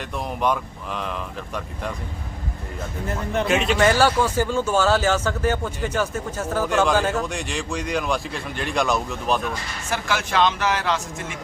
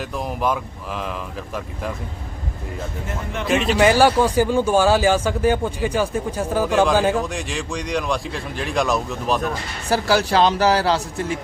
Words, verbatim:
ਤੋਂ ਬਾਹਰ ਗ੍ਰਿਫਤਾਰ ਕੀਤਾ ਸੀ ਤੇ ਅੱਜ ਕਿਹੜੀ ਮਹਿਲਾ ਕਾਂਸਟੇਬਲ ਨੂੰ ਦੁਬਾਰਾ ਲਿਆ ਸਕਦੇ ਆ ਪੁੱਛਗਿੱਛ ਵਾਸਤੇ? ਕੁਝ ਇਸ ਤਰ੍ਹਾਂ ਦਾ ਪ੍ਰਾਵਧਾਨ ਹੈਗਾ ਉਹਦੇ? ਜੇ ਕੋਈ ਦੀ ਇਨਵੈਸਟੀਗੇਸ਼ਨ ਜਿਹੜੀ ਗੱਲ ਆਊਗੀ ਉਸ ਤੋਂ ਬਾਅਦ। ਸਰ ਕੱਲ ਸ਼ਾਮ ਦਾ ਰਾਸਤੇ 'ਚ